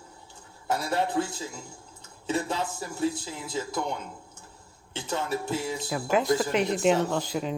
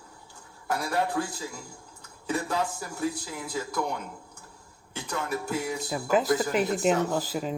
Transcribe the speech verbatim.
And in that reaching, he did not simply change a tone. He turned the page. De beste president van Suriname.